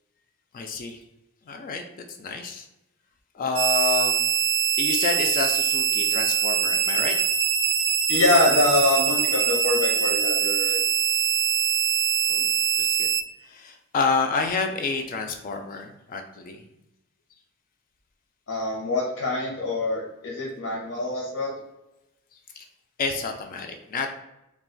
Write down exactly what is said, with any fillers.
I see. All right, that's nice. Um, you said it's a Suzuki Transformer. Am I right? Yeah, the mounting of the four by four. Yeah, you're right. Oh, that's good. Uh, I have a Transformer actually. Um, what kind, or is it manual as well? It's automatic, not